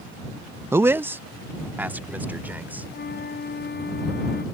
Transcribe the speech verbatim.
Who is? Asked Mister Jenks.